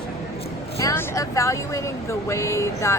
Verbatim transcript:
and evaluating the way that